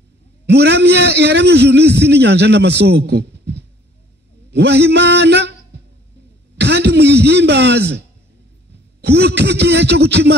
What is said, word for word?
muramye yaremye ijuru n'isi n'inyanja n'amasoko ubaha Imana kandi muyihimbaze kuko igihe cyo guca